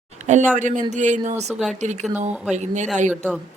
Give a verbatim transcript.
എല്ലാവരും എന്ത് ചെയ്യുന്നു? സുഖമായിട്ടിരിക്കുന്നു. വൈകുന്നേരമായി കേട്ടോ.